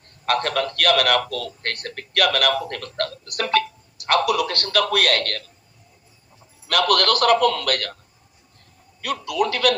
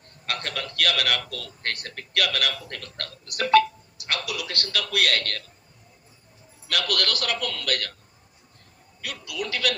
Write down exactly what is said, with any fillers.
Akaban kia mana ko kai se pikya mana ko kai bata simply आपको location का कोई idea नहीं मैं आपको देता हूं सर आपको मुंबई जाना you don't even